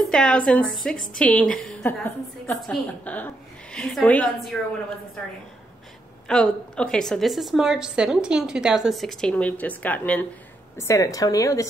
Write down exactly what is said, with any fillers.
twenty sixteen. twenty sixteen. You started we, on zero when it wasn't starting. Oh, okay. So this is March seventeenth, two thousand sixteen. We've just gotten in San Antonio. This